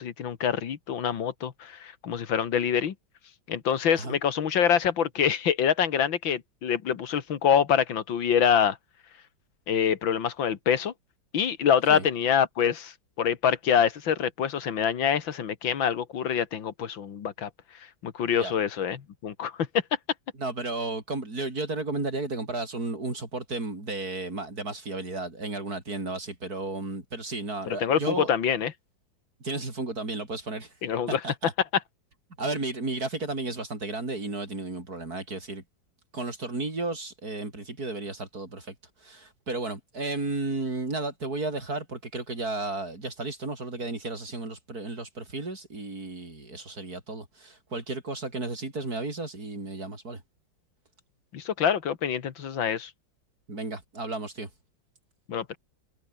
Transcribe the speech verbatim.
sí tiene un carrito, una moto, como si fuera un delivery. Entonces Ajá. me causó mucha gracia porque era tan grande que le, le puso el Funko abajo para que no tuviera eh, problemas con el peso. Y la otra la Sí. tenía pues por ahí parqueada. Este es el repuesto, se me daña esta, se me quema, algo ocurre, ya tengo pues un backup. Muy Ya. curioso eso, ¿eh? Funko. No, pero com- yo, yo te recomendaría que te compraras un, un soporte de, ma- de más fiabilidad en alguna tienda o así, pero, mm, pero sí, no, Pero tengo el Funko yo... también, ¿eh? Tienes el Funko también, lo puedes poner. Tengo el Funko. A ver, mi, mi gráfica también es bastante grande y no he tenido ningún problema. Hay que decir, con los tornillos, eh, en principio debería estar todo perfecto. Pero bueno, em, nada, te voy a dejar porque creo que ya, ya está listo, ¿no? Solo te queda iniciar la sesión en los, pre- en los perfiles y eso sería todo. Cualquier cosa que necesites me avisas y me llamas, ¿vale? Listo, claro, quedo pendiente entonces a eso. Venga, hablamos, tío. Bueno,